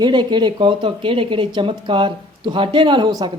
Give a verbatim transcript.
ਕਿਹੜੇ ਕਿਹੜੇ ਕੌਤਕ, ਕਿਹੜੇ ਕਿਹੜੇ ਚਮਤਕਾਰ ਤੁਹਾਡੇ ਨਾਲ ਹੋ ਸਕਦੇ